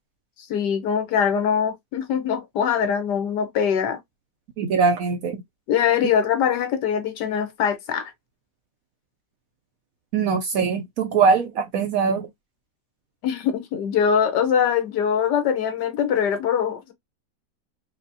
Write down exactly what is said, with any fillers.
Sí, como que algo no, no, no cuadra, no, no pega. literalmente. Y a ver, y otra pareja que tú hayas dicho no es falsa. No sé, ¿tú cuál has pensado? Yo, o sea, yo la tenía en mente, pero era por,